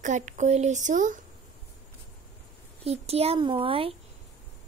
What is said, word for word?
কাট কৰি লৈছো এতিয়া মই